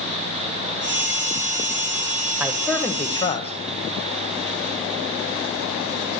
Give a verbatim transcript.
I fervently trust